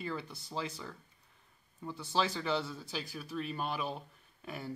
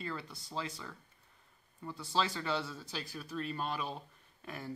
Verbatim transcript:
here with the slicer. And what the slicer does is it takes your three D model and